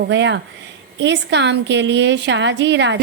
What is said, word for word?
हो गया। इस काम के लिए शाहजी राजा